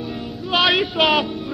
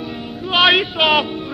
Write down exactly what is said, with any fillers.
Tuoi soffri